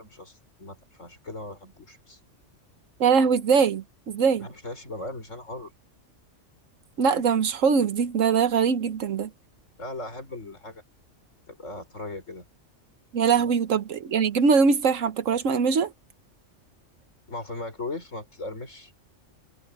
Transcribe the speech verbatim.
مش اصلا عامة، فعشان كده ما بحبوش بس. يا لهوي، ازاي ما ازاي؟ بحبش يبقى معايا، مش انا حر. لا ده مش حر في دي، ده ده غريب جدا ده. لا لا، احب الحاجة تبقى طرية كده. يا لهوي، طب يعني جبنه رومي السايحه ما بتاكلهاش مقرمشه؟ ما هو في الميكروويف ما بتتقرمش.